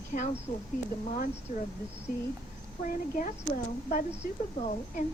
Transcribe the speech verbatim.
Council feed the monster of the sea, plant a gas well by the Super Bowl, and